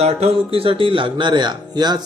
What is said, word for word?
आठवा मुखीसाठी लागणाऱ्या या